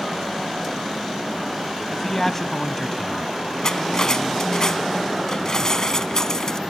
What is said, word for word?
theatrical entertainment.